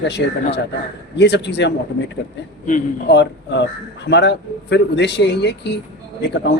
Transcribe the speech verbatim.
Share करना चाहता हूँ, ये सब चीज़ें हम ऑटोमेट करते हैं। और आ, हमारा फिर उद्देश्य यही है कि एक अकाउंट